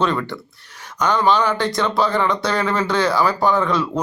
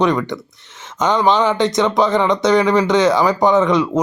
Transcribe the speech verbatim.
கூறிவிட்டது. ஆனால் மாநாட்டை சிறப்பாக நடத்த வேண்டும் என்று அமைப்பாளர்கள்